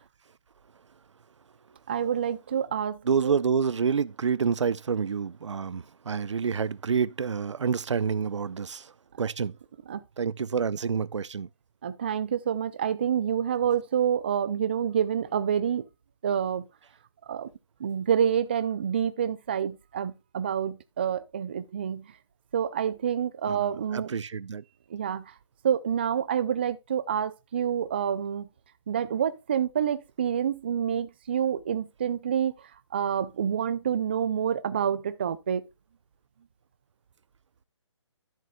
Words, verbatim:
I would like to ask Those were those really great insights from you. Um, I really had great uh, understanding about this question. uh, Thank you for answering my question. uh, thank you so much. I think you have also, uh, you know, given a very uh, uh, great and deep insights ab- about uh, everything. So I think, Uh, um, appreciate that. yeah. So now I would like to ask you um, that what simple experience makes you instantly uh, want to know more about a topic?